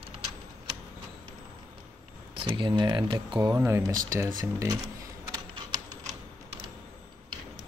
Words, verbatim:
So again at the corner we must uh, simply